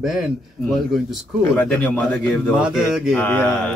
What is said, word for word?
band mm. while going to school. But then your mother uh, gave the mother okay. gave, ah. yeah.